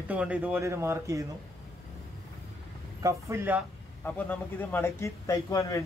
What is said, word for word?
ഇട്ടുകൊണ്ട് ഇതുപോലെ ഒരു മാർക്ക് ചെയ്യുന്നു. കഫില്ല, അപ്പോൾ നമുക്കിത് മടക്കി തയ്ക്കുവാൻ വേണ്ടി